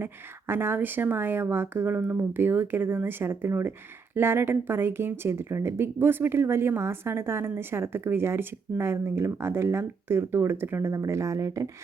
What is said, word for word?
അനാവശ്യമായ വാക്കുകളൊന്നും ഉപയോഗിക്കരുതെന്ന് ശരത്തിനോട് ലാലേട്ടൻ പറയുകയും ചെയ്തിട്ടുണ്ട്. ബിഗ് ബോസ് വീട്ടിൽ വലിയ മാസാണ് താനെന്ന് ശരത്തൊക്കെ വിചാരിച്ചിട്ടുണ്ടായിരുന്നെങ്കിലും അതെല്ലാം തീർത്തു കൊടുത്തിട്ടുണ്ട് നമ്മുടെ ലാലേട്ടൻ.